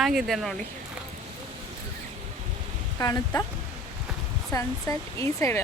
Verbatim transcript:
ಆಗಿದೆ ನೋಡಿ, ಕಾಣುತ್ತಾ ಸನ್ಸೆಟ್ ಈ ಸೈಡ್.